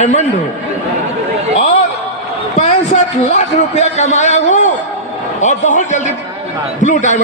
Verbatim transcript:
diamond हूँ और पैंसठ लाख रुपया कमाया हूँ और बहुत जल्दी ब्लू डायमंड